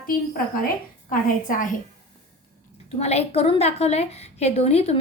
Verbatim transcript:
तीन प्रकारे काढायचा आहे. तुम्हाला एक करून दाखवलंय, हे दोन्ही तुम्ही